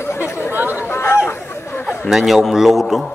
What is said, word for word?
nó nhôm lút đó